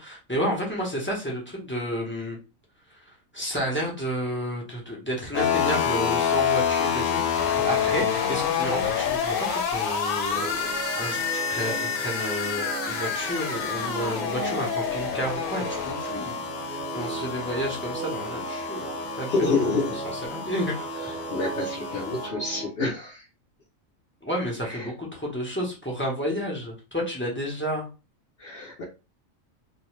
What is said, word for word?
Mais ouais, en fait, moi, c'est ça, c'est le truc de. Ça a l'air de, de- de- d'être inatteignable euh, sans voiture et tout. Après, est-ce que mais en fait, je ne voudrais pas que euh, un jour tu prennes, on prenne euh, une voiture, on loue une voiture, un camping-car ou quoi, et du coup, tu, on se fait des voyages comme ça dans la nature. Pas de vélo, sans s'arrêter. Mais parce que le permis, toi aussi. Ouais, mais ça fait beaucoup trop de choses pour un voyage. Toi, tu l'as déjà.